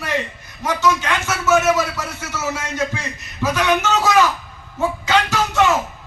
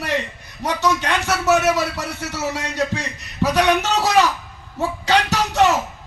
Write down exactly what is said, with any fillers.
మొత్తం క్యాన్సర్ బారే వారి పరిస్థితులు ఉన్నాయని చెప్పి ప్రజలందరూ కూడా ఒక కంఠంతో